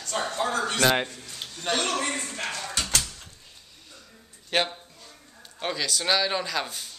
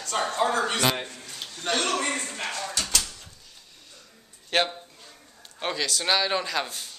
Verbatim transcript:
Sorry, harder music. Nice. A little bit isn't that hard. Yep. Okay, so now I don't have